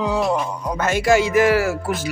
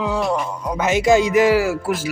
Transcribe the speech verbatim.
भाई का इधर कुछ